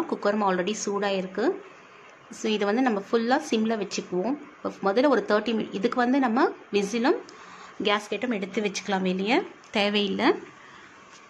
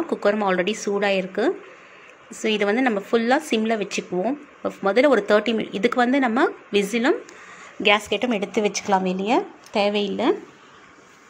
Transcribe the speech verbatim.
குக்கரும் already சூடாக இருக்குது. So இதை வந்து நம்ம ஃபுல்லாக சிம்மில் வச்சுக்குவோம். முதல்ல ஒரு தேர்ட்டி மினிட் இதுக்கு வந்து நம்ம விசிலும் கேஸ்கெட்டும் எடுத்து வச்சுக்கலாம், வெளியே தேவையில்லை.